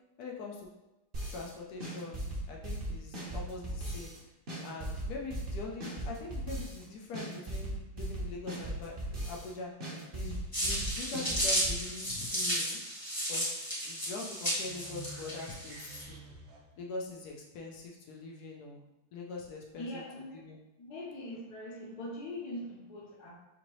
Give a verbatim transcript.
when it comes to transportation, I think is almost the same. And maybe the only, I think maybe the difference between living in Lagos and Ba- Abuja is the difference is just really new. But if you want to compare Lagos to other states, Lagos is expensive to live in. Or Lagos is expensive Yeah, to live in. maybe it's very slim. But do you use the boat app?